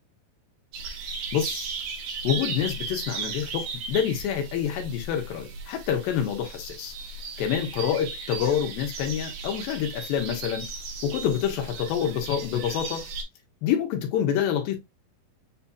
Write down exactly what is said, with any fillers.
بص، وجود ناس بتسمع من غير حكم ده بيساعد أي حد يشارك رأيه حتى لو كان الموضوع حساس. كمان قراءة تجارب ناس تانية أو مشاهدة أفلام مثلا وكتب بتشرح التطور بصا- ببساطة، دي ممكن تكون بداية لطيفة.